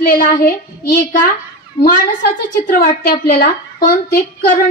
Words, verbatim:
आहे एका माणसाचं चित्र वाटते आपल्याला, पण ते कर्ण